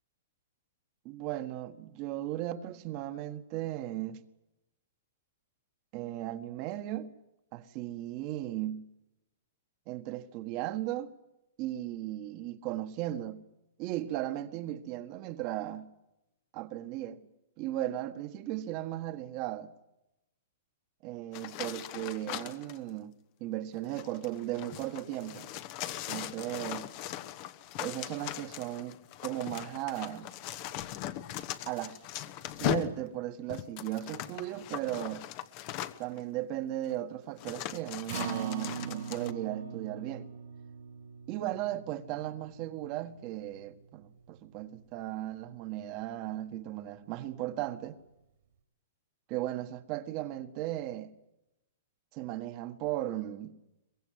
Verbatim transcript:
Bueno, yo duré aproximadamente eh, año y medio, así entre estudiando y, y conociendo. Y claramente invirtiendo mientras aprendía. Y bueno, al principio sí eran más arriesgadas, eh, porque eran inversiones de corto, de muy corto tiempo. Entonces, esas son las que son como más a, a la suerte, por decirlo así. Lleva su estudio, pero también depende de otros factores que uno no, no puede llegar a estudiar bien. Y bueno, después están las más seguras, que bueno, por supuesto están las monedas, las criptomonedas más importantes, que bueno, esas prácticamente se manejan por,